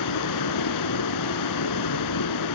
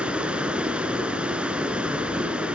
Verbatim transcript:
(no speech)